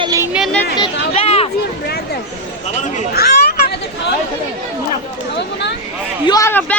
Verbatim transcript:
Lean in at the back. You are a bad